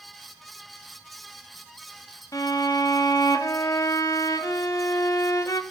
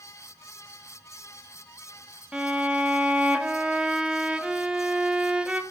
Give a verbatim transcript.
(no speech)